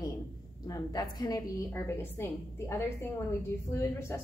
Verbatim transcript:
Um, that's kind of be our biggest thing. The other thing when we do fluid resuscitation,